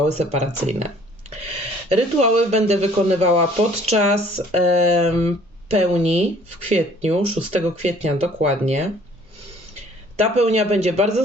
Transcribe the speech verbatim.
separacyjne. Rytuały będę wykonywała podczas um, pełni w kwietniu, szóstego kwietnia dokładnie. Ta pełnia będzie bardzo